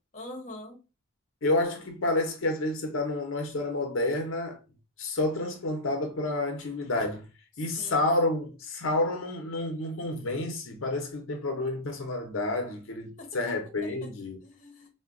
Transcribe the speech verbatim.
Aham. Eu acho que parece que às vezes você está numa história moderna só transplantada para a antiguidade. E Sim. Sauron, Sauron não, não, não convence, parece que ele tem problema de personalidade, que ele se arrepende.